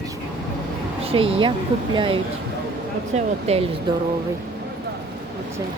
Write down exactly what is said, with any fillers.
Ще й як купляють. Оце отель здоровий. Оце